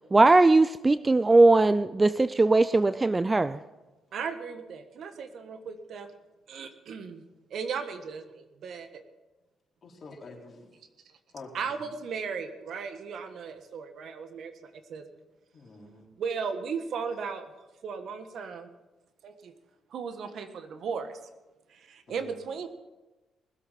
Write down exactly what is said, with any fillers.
Why are you speaking on the situation with him and her? I agree with that. Can I say something real quick though? And y'all may judge me, but what's up, baby? I was married, right? You all know that story, right? I was married to my ex-husband. Mm-hmm. Well, we fought about for a long time. Thank you. Who was gonna pay for the divorce? Mm-hmm. In between